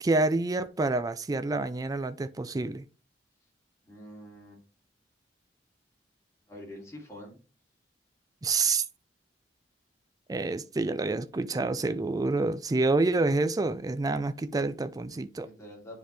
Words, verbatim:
¿Qué haría para vaciar la bañera lo antes posible? Mm, abrir el sifón. Este ya lo había escuchado seguro. Sí, obvio, es eso. Es nada más quitar el taponcito. Quitar el